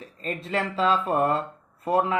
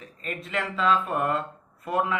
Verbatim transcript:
edge length of uh, four